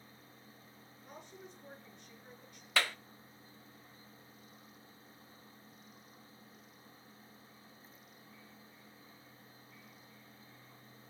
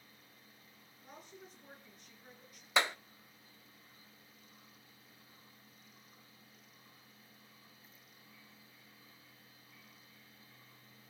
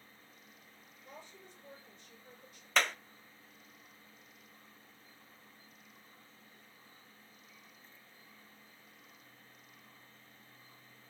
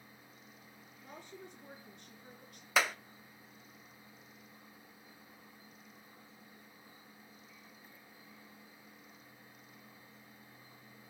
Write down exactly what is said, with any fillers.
While she was working, she heard the tr-